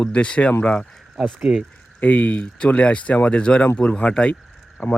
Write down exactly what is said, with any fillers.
উদ্দেশ্যে আমরা আজকে এই চলে আসছে আমাদের জয়রামপুর ভাটায়।